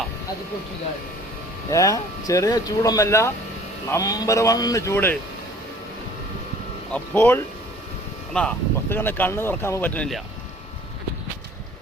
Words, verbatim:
ഏ ചെറിയ ചൂടൊന്നല്ല, number one ചൂട്. അപ്പോൾ അതാ പുറത്ത് കണ്ട കണ്ണ് തുറക്കാൻ പറ്റുന്നില്ല.